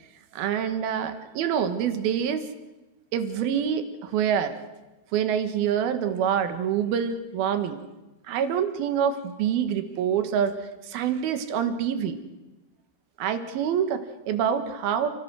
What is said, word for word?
And uh, you know, these days, everywhere when I hear the word global warming, I don't think of big reports or scientists on TV. I think about how